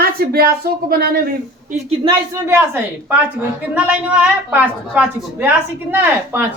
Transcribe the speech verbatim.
पांच व्यासों को बनाने में कितना इसमें व्यास है? पांच। कितना लाइन हुआ है? पांच। पांच को व्यास कितना है? पांच।